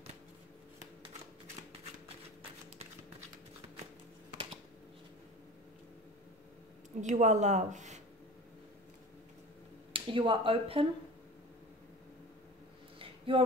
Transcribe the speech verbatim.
You are love. You are open. You are